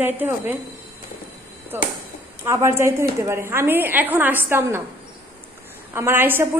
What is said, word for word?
যাইতে হবে, তো আবার যাইতে হইতে পারে। আমি এখন আসতাম না, আমার আইসা